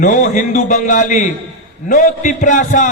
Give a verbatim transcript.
No Hindu Bengali, no Tiprasa.